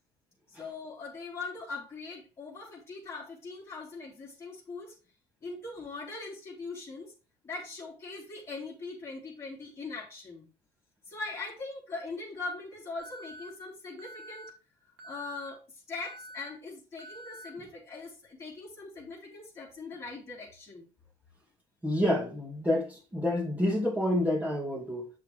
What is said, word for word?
So uh, they want to upgrade over fifty, fifteen thousand existing schools into model institutions that showcase the N E P twenty twenty in action. So I, I think uh, Indian government is also making some significant uh, steps and is taking the significant is taking some significant steps in the right direction. Yeah, that's that. This is the point that I want to